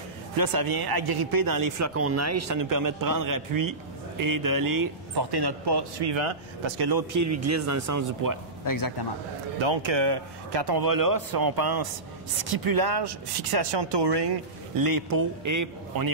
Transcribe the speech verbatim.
Là, ça vient agripper dans les flocons de neige. Ça nous permet de prendre appui et d'aller porter notre pas suivant parce que l'autre pied lui glisse dans le sens du poids. Exactement. Donc, euh, quand on va là, on pense ski plus large, fixation de touring, les pots et on est